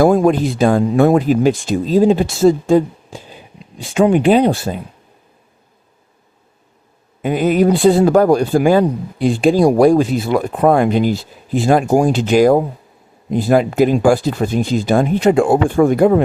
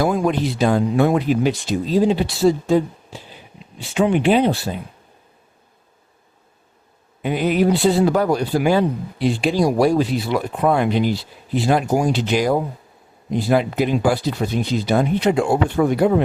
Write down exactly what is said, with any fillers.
knowing what he's done, knowing what he admits to, even if it's the, the Stormy Daniels thing. And it even says in the Bible, if the man is getting away with these crimes and he's he's not going to jail, and he's not getting busted for things he's done, he tried to overthrow the government.